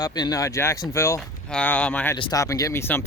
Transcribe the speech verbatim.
Up in uh, Jacksonville, um, I had to stop and get me something